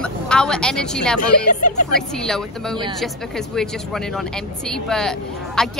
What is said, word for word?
Our energy level is pretty low at the moment, yeah. just because we're just running on empty, but I get